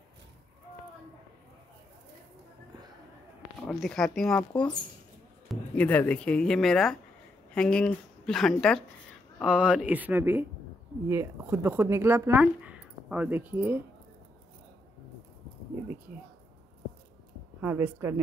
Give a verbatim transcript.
और दिखाती हूँ आपको, इधर देखिए ये मेरा हैंगिंग प्लांटर, और इसमें भी ये खुद ब खुद निकला प्लांट। और देखिए ये देखिए हार्वेस्ट करने